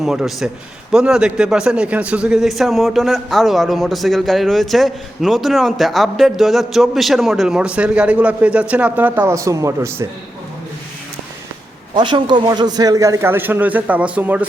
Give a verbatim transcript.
মোটরসে। বন্ধুরা দেখতে পাচ্ছেন এখানে সুজুকি জিক্সার মোটনের আরও আরও মোটরসাইকেল গাড়ি রয়েছে নতুনের অন্তে আপডেট দু হাজার চব্বিশের মডেল মোটরসাইকেল গাড়িগুলো পেয়ে যাচ্ছেন আপনারা তাবাসসুম মোটরসে। অসংখ্য মোটরসাইকেল গাড়ি কালেকশন রয়েছে তাবাসসুম মোটরস